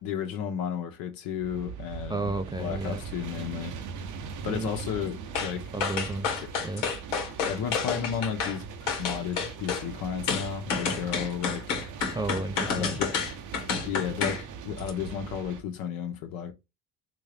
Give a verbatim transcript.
the original Modern Warfare two and oh, okay, Black Ops two mainly. But it's also like yeah. everyone's playing them on like these modded P C clients now. Like they're all like oh, like uh, yeah, like uh, there's one called like Plutonium for Black